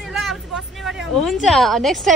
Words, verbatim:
हुन्छ नेक्स्ट